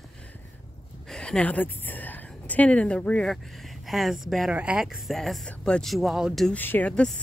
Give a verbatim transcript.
Now the tenant in the rear has better access, but you all do share the